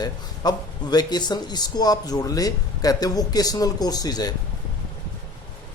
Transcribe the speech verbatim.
है। अब वैकेशन इसको आप जोड़ ले, कहते हैं वोकेशनल कोर्सेज है।